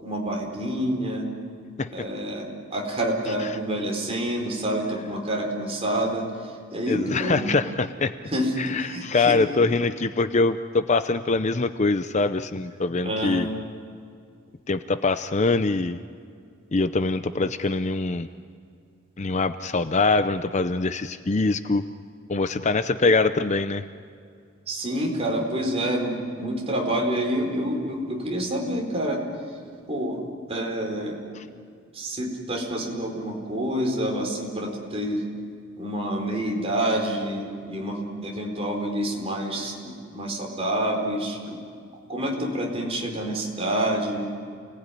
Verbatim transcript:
uma barriguinha, é, a cara tá envelhecendo, sabe? Tô com uma cara cansada. E aí, Exatamente. Cara, eu tô rindo aqui porque eu tô passando pela mesma coisa, sabe? Assim, tô vendo que aham, o tempo tá passando e, e eu também não tô praticando nenhum, nenhum hábito saudável, não tô fazendo exercício físico. Com você tá nessa pegada também, né? sim, cara, pois é, muito trabalho. E aí eu, eu, eu, eu queria saber, cara, pô, é, se tu estás fazendo alguma coisa assim para tu ter uma meia-idade e uma eventual velhice mais, mais saudáveis, como é que tu pretende chegar nessa idade?